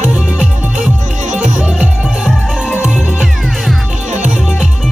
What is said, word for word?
(no speech)